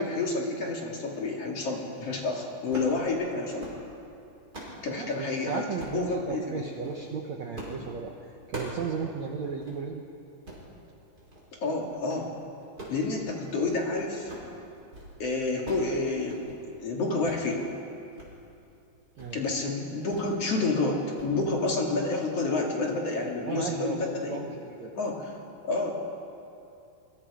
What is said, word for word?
هيوصل فيه كان هيوصل مستوى طبيعي، هيوصل ما فيهاش اخر، هو لو وعي بيه هيوصل كان حتى هي عارف ان اوفر ماشي بلاش دوكلا كان هيعمل ولا كان الفانز ممكن يعملوا اللي يجيبوا ليه؟ اه اه لان انت كنت اوريدي عارف بوكا رايح فين. بس بوكا شوتنج جارد، بوكا اصلا بدا ياخد قوه دلوقتي، بدا بدا يعني الموسم ده بدا اه اه